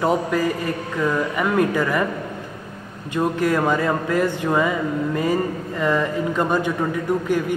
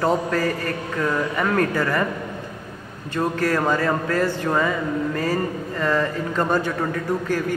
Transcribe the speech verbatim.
top पे एक M metre है जो कि हमारे अम्पेयर्स जो हैं मेन इनकमर जो बाईस के वी